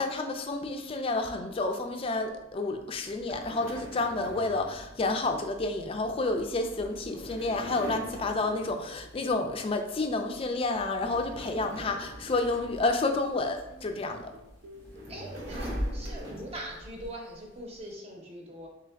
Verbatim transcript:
但他们封闭训练了很久，封闭训练五十年，然后就是专门为了演好这个电影，然后会有一些形体训练，还有乱七八糟的那种那种什么技能训练啊，然后就培养他说英语呃说中文，就这样的。哎，是武打居多还是故事性居多？